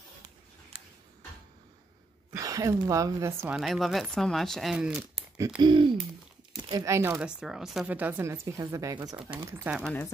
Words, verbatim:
I love this one. I love it so much, and if, I know this throws, so if it doesn't, it's because the bag was open, because that one is